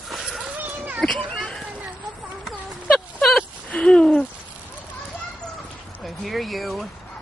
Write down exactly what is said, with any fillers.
I hear you.